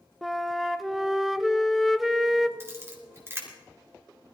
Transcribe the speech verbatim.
(no speech)